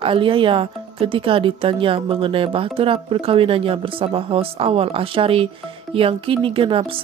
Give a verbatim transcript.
Aliyah ketika ditanya mengenai bahtera perkawinannya bersama host awal Asy'ari yang kini genap